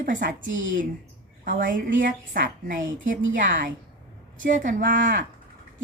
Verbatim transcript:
ภาษาจีนเอาไว้เรียกสัตว์ในเทพนิยายเชื่อกันว่า